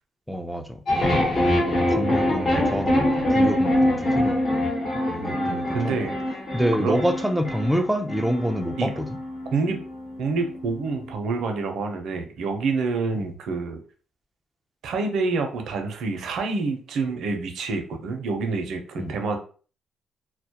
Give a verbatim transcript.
어, 맞아. 분류도 과학도 분류도 좀 생겼고 되게 되게 근데 좋았는데. 근데 그런 너가 찾는 박물관 이런 거는 못 이 봤거든. 국립 국립고궁박물관이라고 하는데 여기는 그 타이베이하고 단수이 사이쯤에 위치해 있거든. 여기는 이제 그 음. 대만